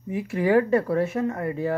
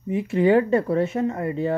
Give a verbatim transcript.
We create decoration ideas